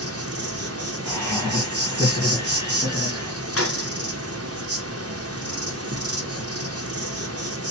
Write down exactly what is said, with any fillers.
(no speech)